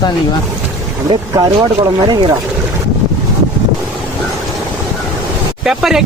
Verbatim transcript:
அப்படியே கருவாடு குழம்பு மாதிரி இருக்கிறான். பெப்பர்